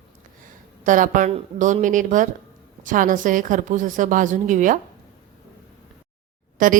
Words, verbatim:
तर आपण दोन मिनिटभर छान असं हे खरपूस असं भाजून घेऊया. तरी